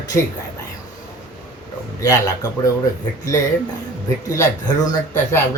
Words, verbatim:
ठीक आहे बाय, याला कपडे वपडे घेतले ना, भीतीला धरूनच तसा